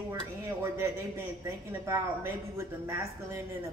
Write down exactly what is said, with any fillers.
we're in, or that they've been thinking about, maybe with the masculine and the